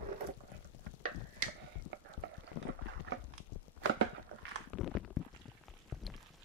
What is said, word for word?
(no speech)